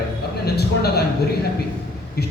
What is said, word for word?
ಅವ್ರನ್ನ ನೆನೆಸ್ಕೊಂಡಾಗ I am very happy.